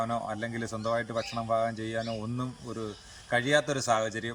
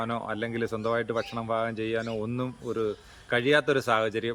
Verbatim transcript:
ോ അല്ലെങ്കിൽ സ്വന്തമായിട്ട് ഭക്ഷണം പാകം ചെയ്യാനോ ഒന്നും ഒരു കഴിയാത്തൊരു സാഹചര്യം